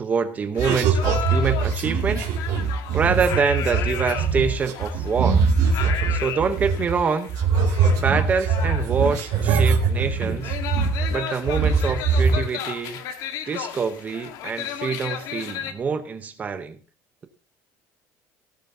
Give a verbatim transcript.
toward the moments of human achievement rather than the devastation of war. So don't get me wrong, battles and wars shape nations, but the moments of creativity, discovery, and freedom feel more inspiring.